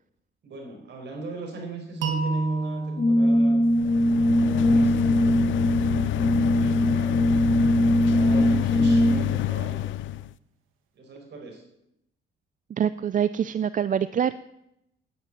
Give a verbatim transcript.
Bueno, hablando de los animes que solo tienen una temporada, ¿ya sabes cuál es? Rakudai Kishino Calvary, claro.